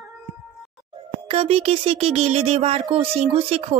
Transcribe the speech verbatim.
कभी किसी की गीली दीवार को सींगों से खोद